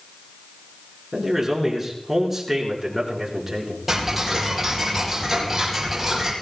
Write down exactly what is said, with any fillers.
Then there is only his own statement that nothing has been taken.